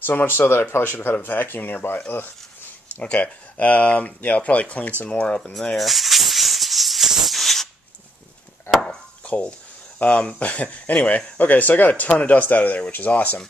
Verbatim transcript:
So much so that I probably should have had a vacuum nearby. Ugh. Okay. Um, yeah, I'll probably clean some more up in there. Ow. Cold. Um, anyway, okay, so I got a ton of dust out of there, which is awesome.